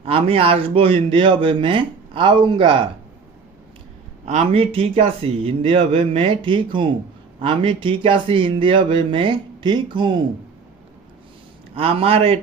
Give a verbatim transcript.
আমি আসবো হিন্দি হবে मैं आऊँगा। আমি ঠিক আছি হিন্দি হবে मैं ठीक हूँ। আমি ঠিক আছি হিন্দি হবে मैं ठीक हूँ। আমার